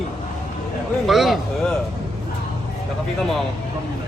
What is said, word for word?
ปึ้งเออแล้วก็พี่ก็มอง